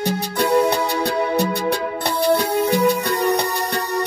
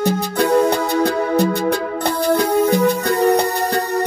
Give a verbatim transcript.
(no speech)